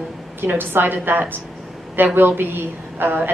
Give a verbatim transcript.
you know, decided that there will be uh,